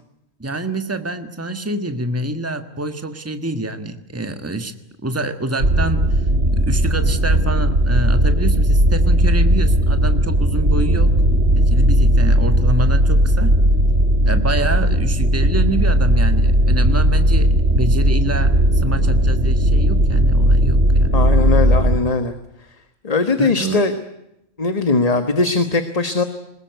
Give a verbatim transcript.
Yani mesela ben sana şey diyebilirim ya, illa boy çok şey değil yani. Ee, işte uza- uzaktan üçlük atışlar falan e, atabiliyorsun. Mesela Stephen Curry biliyorsun. Adam çok uzun boyu yok. E, Şimdi bir seksen yani ortalamadan çok kısa. E, bayağı üçlükleri ünlü bir adam yani. Önemli olan bence beceri, illa smaç atacağız diye şey yok yani. Olay yok yani. Aynen öyle, aynen öyle. Öyle de Öyle işte, ne bileyim ya. Bir de şimdi tek başına